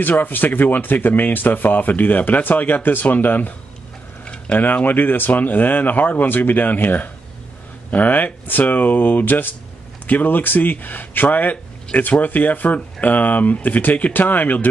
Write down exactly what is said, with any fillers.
These are off the stick if you want to take the main stuff off and do that. But that's how I got this one done. And now I'm going to do this one, and then the hard ones are going to be down here. Alright, so just give it a look-see, try it, it's worth the effort. Um, if you take your time, you'll do